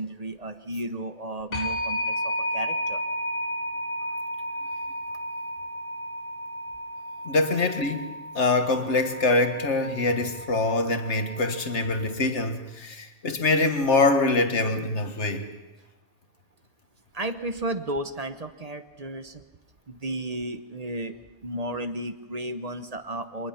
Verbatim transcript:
legendary a hero or more complex of a character? Definitely, a complex character, he had his flaws and made questionable decisions, which made him more relatable in a way. I prefer those kinds of characters. The uh, morally gray ones are